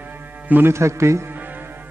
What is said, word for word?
মনে থাকবে